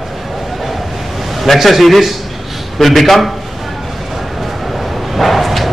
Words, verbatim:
lecture series will become